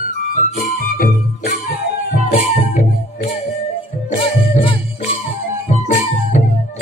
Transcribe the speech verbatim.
(no speech)